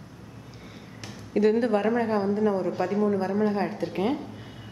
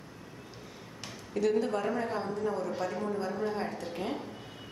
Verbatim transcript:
இது வந்து வரமிளகாய் வந்து நான் ஒரு பதிமூணு வரமிளகாய் எடுத்திருக்கேன்.